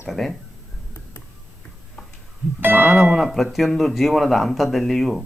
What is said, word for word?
ಮಾನವನ ಪ್ರತಿಯೊಂದು ಜೀವನದ ಹಂತದಲ್ಲಿಯೂ